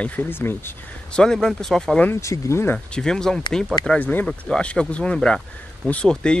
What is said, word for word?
infelizmente. Só lembrando, pessoal, falando em tigrina, tivemos há um tempo atrás, lembra? Eu acho que alguns vão lembrar, um sorteio